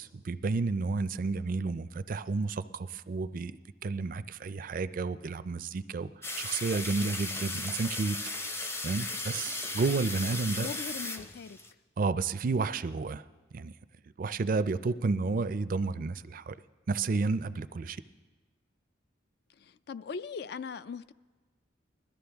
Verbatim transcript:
بيبين إن هو إنسان جميل ومنفتح ومثقف وبيتكلم معاك في أي حاجة وبيلعب مزيكا وشخصية جميلة جدا، إنسان كيوت، فاهم؟ بس جوه البني آدم ده مبهر انه يشارك. اه بس في وحش جواه، يعني الوحش ده بيطوق إن هو إيه يدمر الناس اللي حواليه نفسيا قبل كل شيء. طب قولي انا مهتم